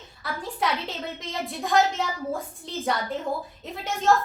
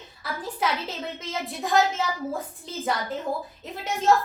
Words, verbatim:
अपनी study table पे या जिधर भी आप मोस्टली जाते हो, इफ इट इज योर